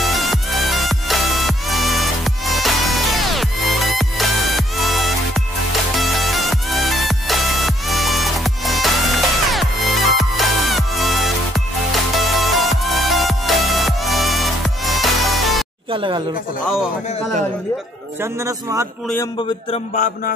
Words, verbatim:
लगा लो चंदन स्मार्ट पुण्यम पवित्रम पापना